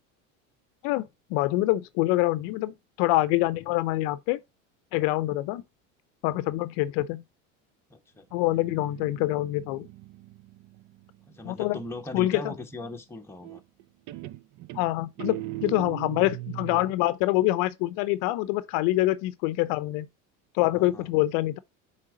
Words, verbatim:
हाँ, बाजू में तो स्कूल का ग्राउंड नहीं, मतलब थोड़ा आगे जाने के बाद हमारे यहाँ पे एक ग्राउंड होता था, वहाँ पे सब लोग खेलते थे। अच्छा। तो वो अलग ही ग्राउंड था, इनका ग्राउंड नहीं था वो। अच्छा, वो तो मतलब मतलब तुम लोगों का नहीं स्कूल के था, वो साथ। किसी और स्कूल का होगा। हाँ हाँ, मतलब ये तो हम हमारे ग्राउंड में बात करें, वो भी हमारे स्कूल का नहीं था, वो तो बस खाली जगह थी स्कूल के सामने, तो वहाँ पे हाँ कोई हाँ। कुछ बोलता नहीं था।